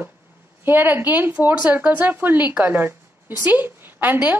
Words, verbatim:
Here again four circles are fully colored. You see? And their